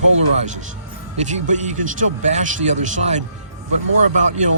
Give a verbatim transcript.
polarizes. If you, but you can still bash the other side, but more about, you know,